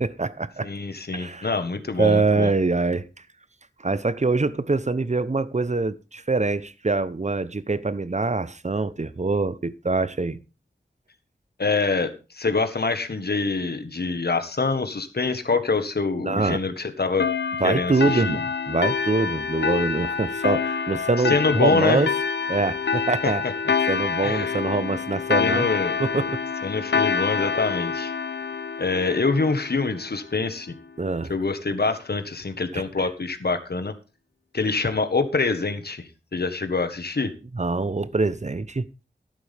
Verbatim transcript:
Sim, sim. Não, muito bom, muito bom. Ai, ai. Aí, só que hoje eu tô pensando em ver alguma coisa diferente. Tem alguma dica aí pra me dar? Ação, terror, o que que tu acha aí? É, você gosta mais de filme de, de ação, suspense? Qual que é o seu o Não, gênero que você estava vai querendo tudo, assistir? irmão. Vai tudo. Não, vou- não, só, não sendo Sendo bom, né? romance, é. Sendo bom, não sendo romance nacional. Sendo, sendo filme bom, exatamente. É, eu vi um filme de suspense que Ah, eu gostei bastante, assim, que ele tem um plot twist bacana, que ele chama O Presente. Você já chegou a assistir? não, o presente.